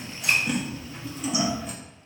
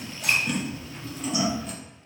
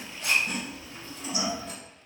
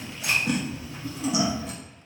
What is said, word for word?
(no speech)